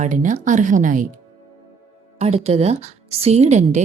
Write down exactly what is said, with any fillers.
അവാർഡിന് അർഹനായി. അടുത്തത് സ്വീഡന്റെ